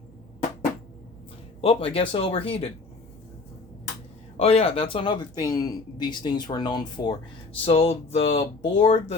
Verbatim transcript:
Oh, I guess it overheated. Oh yeah, that's another thing these things were known for. So the board, the